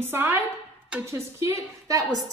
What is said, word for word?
side, which is cute. That was